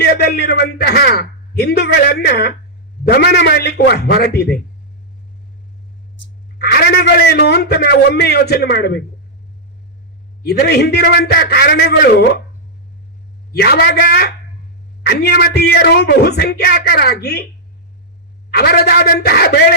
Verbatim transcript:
ರಾಜ್ಯದಲ್ಲಿರುವಂತಹ ಹಿಂದೂಗಳನ್ನ ದಮನ ಮಾಡ್ಲಿಕ್ಕೆ ಹೊರಟಿದೆ. ಕಾರಣಗಳೇನು ಅಂತ ನಾವು ಒಮ್ಮೆ ಯೋಚನೆ ಮಾಡಬೇಕು. ಇದರ ಹಿಂದಿರುವಂತಹ ಕಾರಣಗಳು, ಯಾವಾಗ ಅನ್ಯಮತೀಯರು ಬಹುಸಂಖ್ಯಾತರಾಗಿ ಅವರದಾದಂತಹ ಬೇಳೆ